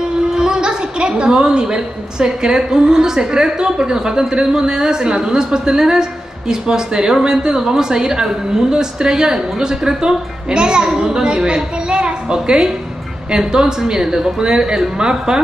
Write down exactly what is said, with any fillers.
Un mundo secreto. Un nuevo nivel secreto, un mundo secreto, porque nos faltan tres monedas en las lunas pasteleras. Y posteriormente nos vamos a ir al mundo estrella, el mundo secreto, en el segundo nivel. ¿Ok? Entonces, miren, les voy a poner el mapa.